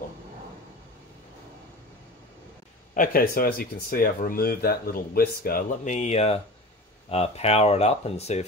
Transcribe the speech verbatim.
Okay, so as you can see, I've removed that little whisker. Let me uh, uh, power it up and see if